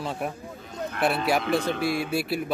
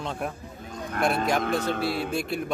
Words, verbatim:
नका, कारण की आपल्यासाठी देखील